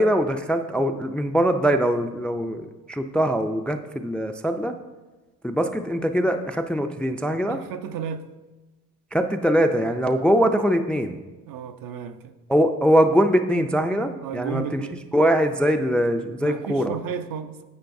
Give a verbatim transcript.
كده ودخلت او من بره الدايره، لو لو شطها وجت في السله في الباسكت انت كده اخدت نقطتين صح كده؟ خدت ثلاثة. خدت ثلاثة يعني لو جوه تاخد اتنين. اه تمام كده. هو هو الجون باتنين صح كده؟ يعني ما بتمشيش بواحد زي زي الكوره. مفيش وحيد خالص.